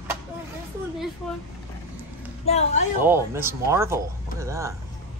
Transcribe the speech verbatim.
Oh, this one, this one. No, I don't. Oh, Miss Marvel. Look at that.